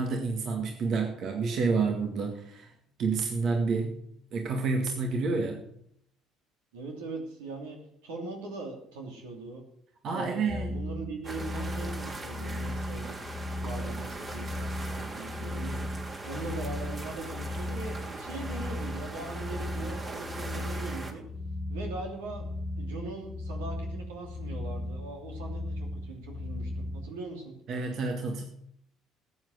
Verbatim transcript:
da insanmış, bir dakika bir şey var burada gibisinden bir e, kafa yapısına giriyor ya. Evet, evet, yani Tormund'da da tanışıyordu. Aa, Ee, evet. bunların liderlerinden biriyle tanışıyordu. Şey, Galad'ın liderlerinden biriyle. Onunla beraber onlar da tanışıyordu ve şeyi görüyordu. Zaten anneleri Jon'un savaşmasını izliyor gibi. Ve galiba Jon'un sadakatini falan sınıyorlardı. O, o sahne de çok kötüydü. Çok üzülmüştüm. Hatırlıyor musun? Evet, evet, hat